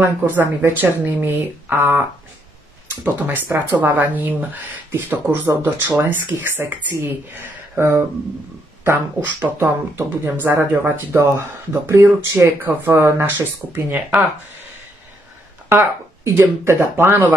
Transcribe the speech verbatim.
len kurzami večernými a potom aj spracovávaním týchto kurzov do členských sekcií. Tam už potom to budem zaraďovať do, do príručiek v našej skupine A. A idem teda plánovať